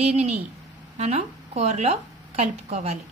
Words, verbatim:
దీనిని మనం కూరలో కలుపుకోవాలి.